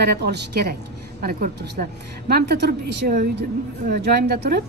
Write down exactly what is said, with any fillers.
Zaryad olish kerak. Mana ko'rib turibsizlar. Men bitta turib joyimda turib